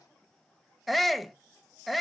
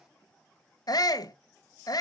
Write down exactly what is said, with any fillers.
Hey!